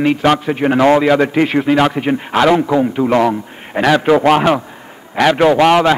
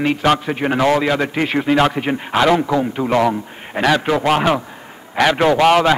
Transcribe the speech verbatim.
needs oxygen and all the other tissues need oxygen. I don't comb too long. And after a while, after a while, the